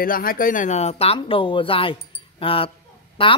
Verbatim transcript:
Đây là hai cây này là tám đầu dài, à, tám